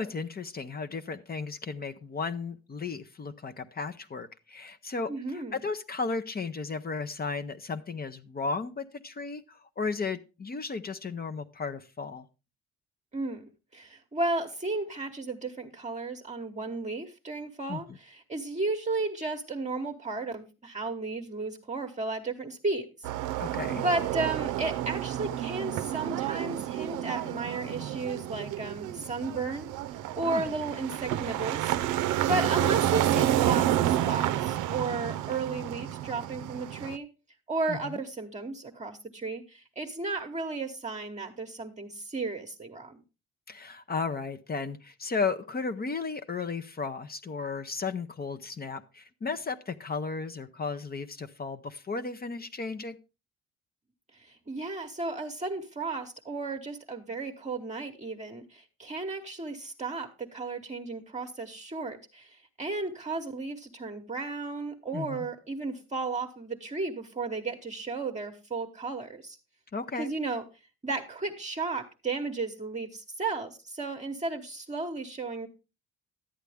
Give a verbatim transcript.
It's interesting how different things can make one leaf look like a patchwork. So, are Mhm. those color changes ever a sign that something is wrong with the tree, or is it usually just a normal part of fall? Mm. Well, seeing patches of different colors on one leaf during fall Mhm. is usually just a normal part of how leaves lose chlorophyll at different speeds. Okay. But um, it actually can sometimes hint at minor issues like um, sunburn or Hmm. little insect nibbles. But unless you see lots of spots or early leaves dropping from the tree or Mhm. other symptoms across the tree, it's not really a sign that there's something seriously wrong. All right, then. So, could a really early frost or sudden cold snap mess up the colors or cause leaves to fall before they finish changing? Yeah, so a sudden frost or just a very cold night, even, can actually stop the color changing process short and cause leaves to turn brown Mhm. or even fall off of the tree before they get to show their full colors. Because, Okay. you know, that quick shock damages the leaf's cells. So instead of slowly showing